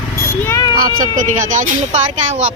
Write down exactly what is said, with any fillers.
आप सबको दिखाते हैं। आज हम लोग पार्क आए, वो